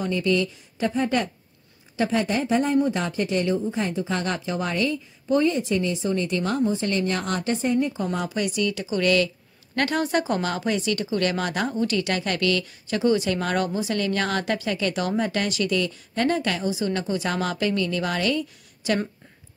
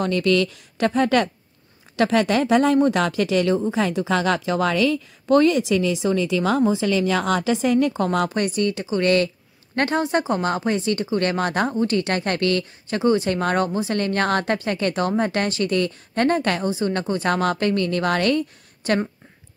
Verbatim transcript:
နေပြီးတစ်ဖက်သက်တစ်ဖက်သက်ဗလိုက်မှုသာဖြစ်တယ်လို့ဥခိုင်ဒုက္ခကပြောပါတယ်ပို၍အခြေအနေဆိုနေသည်မှာမွတ်စလင်များအားတစ်ဆယ်နှစ်ခွန်မှာဖွဲ့စည်းတစ်ခုတည်း၂၀၁၉မှာအဖွဲ့အစည်းတစ်ခုထဲမှသာဦးတည်တိုက်ခိုက်ပြီးယခုအချိန်မှာတော့မွတ်စလင်များအားတပ်ဖြတ်ခဲ့သောမှတ်တမ်းရှိသည့်လက်နက်ကိုင်အုပ်စုနှစ်ခုကြားမှာပိတ်မိနေပါတယ်